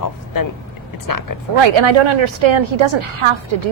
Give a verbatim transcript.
then it's not good for him. Right, and I don't understand, he doesn't have to do